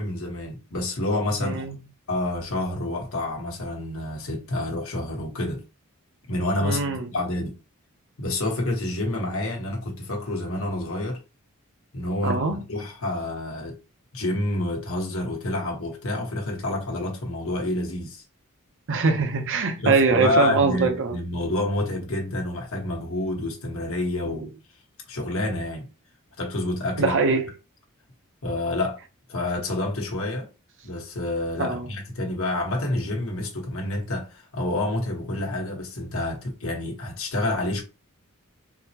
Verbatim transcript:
من زمان، بس اللي هو مثلا مم. آه شهر واقطع مثلا ستة اروح شهر وكده، من وانا مثلا في مم. اعدادي. بس هو فكرة الجيم معايا ان انا كنت فاكره زمان وانا صغير ان هو انت اه. تروح آه، جيم تهزر وتلعب وبتاع، وفي الاخر يطلع لك عضلات، في الموضوع ايه لذيذ. ايوه، شفت ايوه، فاهم بقى ان قصدك، إن اه. الموضوع متعب جدا ومحتاج مجهود واستمرارية وشغلانة يعني، محتاج تظبط ده اكلك. حقيقي. فلا فاتصدمت شوية. بس آه، لا اه. رجعت تاني بقى. عامة الجيم ميزته كمان ان انت او اه متعب وكل حاجة، بس انت هت يعني هتشتغل عليه